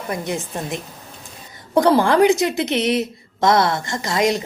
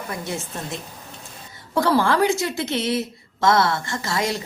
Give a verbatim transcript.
పనిచేస్తుంది. ఒక మామిడి చెట్టుకి బాగా కాయలు